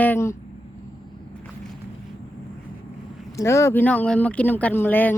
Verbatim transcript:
แรงเด้อพี่น้องเอ้ยมากินน้ำกันแมลง